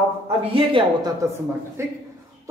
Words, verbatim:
अब अब ये क्या होता है तत्समय का, ठीक।